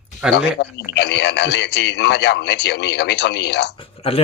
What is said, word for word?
อันเลขอันนี้อันเลขที่มาย่ำในเที่ยวนี้ก็มีเท่านี้ล่ะ